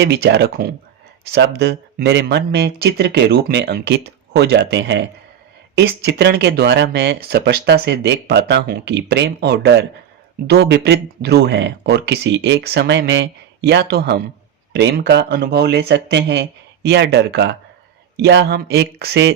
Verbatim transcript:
विचारक हूँ। शब्द मेरे मन में चित्र के रूप में अंकित हो जाते हैं। इस चित्रण के द्वारा मैं स्पष्टता से देख पाता हूँ कि प्रेम और डर दो विपरीत ध्रुव हैं और किसी एक समय में या तो हम प्रेम का अनुभव ले सकते हैं या डर का, या हम एक से